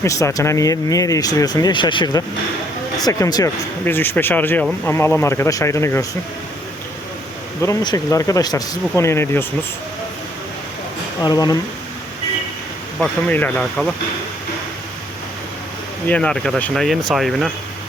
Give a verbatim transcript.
Zaten hani niye, niye değiştiriyorsun diye şaşırdı. Sıkıntı yok. Biz üç beş harcayalım ama alan arkadaş hayrını görsün. Durum bu şekilde arkadaşlar. Siz bu konuya ne diyorsunuz? Arabanın bakımı ile alakalı. Yeni arkadaşına, yeni sahibine